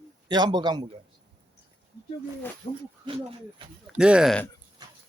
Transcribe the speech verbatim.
예, 한번 가보자. 이쪽에 전부 큰 나무였습니다. 네.